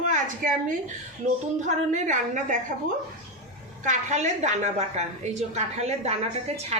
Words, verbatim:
আজকে আমি নতুন ধরনের রান্না দেখাবো, কাঁঠালের দানা বাটা। এই যে কাঁঠালের দানাটাকে